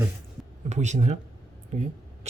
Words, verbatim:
네, 보이시나요? 여기